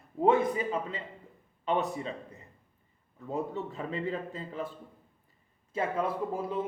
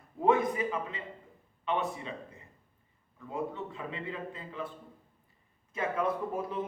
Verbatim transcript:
वो इसे अपने अवश्य रखते हैं। बहुत लोग घर में भी रखते हैं कलश को। क्या कलश को बहुत लोगों